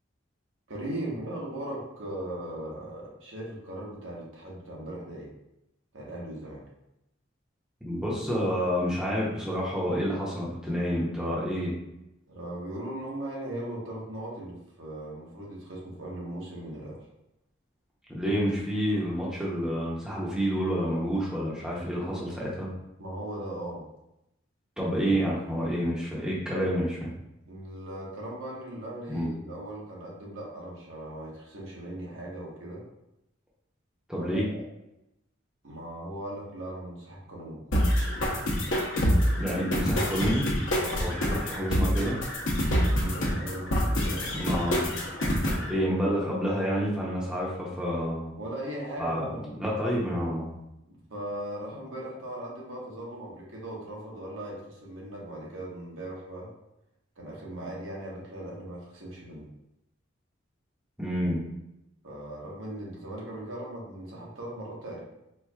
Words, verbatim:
كريم، ايه اخبارك؟ آه، شايف القرار بتاع الاتحاد بتاع امبارح ده ايه؟ بتاع الاهلي والزمالك. بص، آه، مش عارف بصراحة هو ايه اللي حصل. انا كنت نايم. انت ايه؟ آه، بيقولوا ان هم يعني هيلغوا الثلاث نقط اللي في آه، المفروض يتخصموا في قبل الموسم من الاهلي. ليه مش في الماتش اللي انسحبوا فيه دول، ولا ما جوش، ولا مش عارف ايه اللي حصل ساعتها؟ ما هو ده اه طب ايه يعني؟ هو ايه؟ مش فا... ايه الكلام؟ مش فاهم. الكلام بقى ان الاهلي مم. الاول كان قدم لا انا مش ه- ما هيتخصمش مني حاجه وكده. طب ليه؟ ما هو قال لك لا انا منسحب قانوني. يعني انت مسحب قانوني؟ اه في حاجة اسمها كده؟ في حاجه اسمها كده. ما ايه، مبلغ قبلها يعني فالناس عارفة ف... ولا اي ف... حاجه. لا طيب انا. فراح امبارح طبعا قدم بقى تظلم قبل كده واترفض وقال لا هيتخصم منك بعد كده امبارح بقى. كان اخر ميعاد يعني قال لك لا الاهلي ما يتخصمش منه. مم. فرغم ان الزمالك قبل كده لما انسحب ثلاث مرات تقريبا.